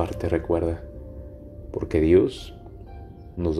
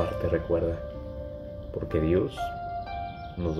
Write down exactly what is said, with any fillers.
Te recuerda, porque Dios nos da